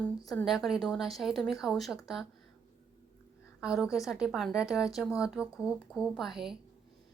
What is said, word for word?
संध्याकाळी दोन अशाही तुम्ही खाऊ शकता. आरोग्यासाठी पांढऱ्या तिळाचे महत्त्व खूप खूप आहे.